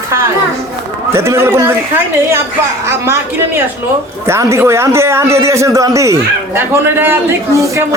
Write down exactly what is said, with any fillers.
তুমি খাই নেই, মা কিনে নিয়ে আসলো। আন্টি কই? আন্টি আন্টি এদিকে আসেন তো। আন্টি এখন এটা দেখমু কেমন।